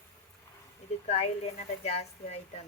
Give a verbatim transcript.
ಇದು ಕಾಯಿಲೆ ಏನಾರ ಜಾಸ್ತಿ ಆಯ್ತಂದ್ರೆ